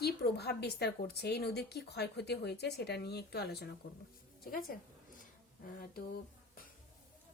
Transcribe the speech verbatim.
কি প্রভাব বিস্তার করছে, এই নদীর কি ক্ষয়ক্ষতি হয়েছে সেটা নিয়ে একটু আলোচনা করব, ঠিক আছে। তো